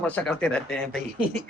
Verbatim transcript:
वर्षा करते रहते हैं भाई।